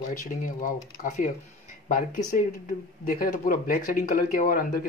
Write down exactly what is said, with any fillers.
White shading है। वाव, काफ़ी बारीकी से देखा जाए तो पूरा ब्लैक शेडिंग कलर किया हुआ और अंदर के